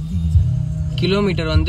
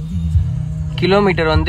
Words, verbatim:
kilometre வந்து